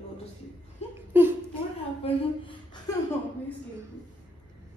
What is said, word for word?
Go to sleep. What happened? Please sleep.